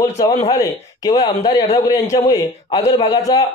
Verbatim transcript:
चव्हाण म्हणाले केवळ आमदार यड्रावकर यांच्यामुळे आगर भागाचा